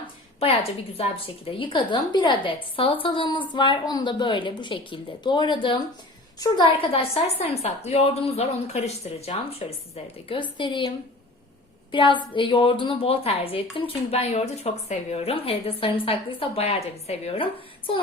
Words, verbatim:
Bayağıca bir güzel bir şekilde yıkadım. Bir adet salatalığımız var. Onu da böyle bu şekilde doğradım. Şurada arkadaşlar sarımsaklı yoğurdumuz var. Onu karıştıracağım. Şöyle sizlere de göstereyim. Biraz yoğurdunu bol tercih ettim. Çünkü ben yoğurdu çok seviyorum. Hele de sarımsaklıysa bayağıca bir seviyorum. Sonra